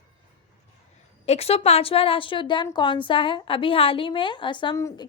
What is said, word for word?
एक सौ पाँचवां राष्ट्रीय उद्यान कौन सा है? अभी हाल ही में असम